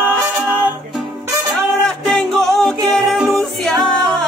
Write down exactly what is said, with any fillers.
Ahora tengo que renunciar.